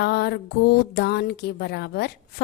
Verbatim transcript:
चार गोदान के बराबर